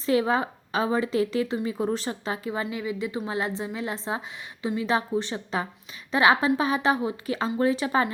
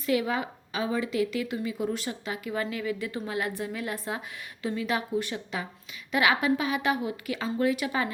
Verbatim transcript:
सेवा आवडते ते तुम्ही करू शकता किंवा नैवेद्य तुम्हाला जमेल असा तुम्ही दाखवू शकता. तर आपण पाहत आहोत की आंघोळीच्या पाण्यात